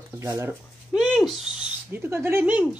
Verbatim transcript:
Naglalaro. Mings! Dito ka, dali, Mings!